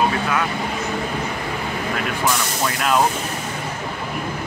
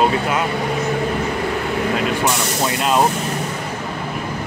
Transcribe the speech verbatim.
Bogota. And I just want to point out